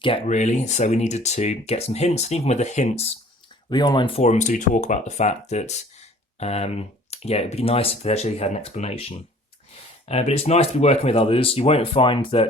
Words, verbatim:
get, really. So we needed to get some hints. And even with the hints, the online forums do talk about the fact that, um, yeah, it'd be nice if they actually had an explanation. Uh, but it's nice to be working with others. You won't find that